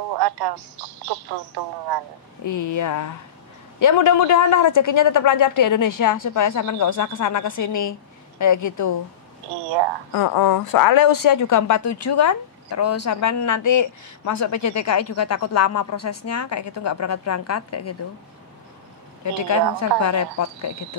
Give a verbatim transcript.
ada keberuntungan. Iya. Ya mudah-mudahan lah rezekinya tetap lancar di Indonesia supaya sampean nggak usah kesana kesini kayak gitu. Iya. Uh-uh. Soalnya usia juga empat puluh tujuh kan, terus sampean nanti masuk P J T K I juga takut lama prosesnya kayak gitu, nggak berangkat-berangkat kayak gitu. Jadi iya, kan serba repot kayak gitu.